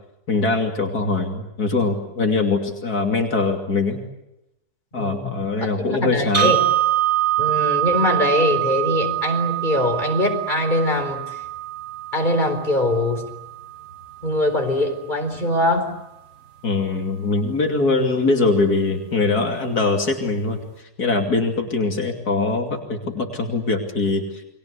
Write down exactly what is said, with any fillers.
Mình đang kiểu học hỏi, nói chung là gần như là một ờ, mentor của mình ấy. Ờ, ở đây Ờ, là nhưng cũng mà hơi trái. đấy ừm, nhưng mà đấy thế thì anh kiểu anh biết ai đây làm ai đây làm kiểu người quản lý của anh chưa? Ừ, mình cũng biết luôn, biết rồi, bởi vì người đó under sếp mình luôn. Nghĩa là bên công ty mình sẽ có các cái cấp bậc trong công việc, thì